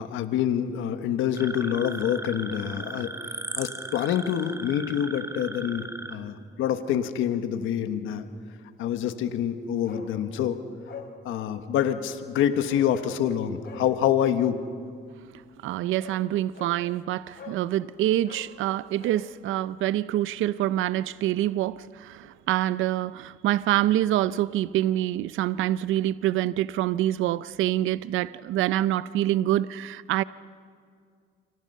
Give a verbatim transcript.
I've been uh, indulged into a lot of work, and uh, I, I was planning to meet you, but uh, then uh, a lot of things came into the way, and uh, I was just taken over with them. So, uh, but it's great to see you after so long. How how are you? Uh, yes, I'm doing fine, but uh, with age, uh, it is uh, very crucial for manage daily walks, and uh, my family is also keeping me sometimes really prevented from these walks, saying it that when I'm not feeling good, I